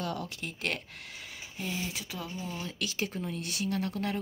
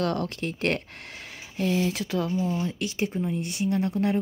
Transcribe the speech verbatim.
が起きていて、えー、ちょっともう生きていくのに自信がなくなる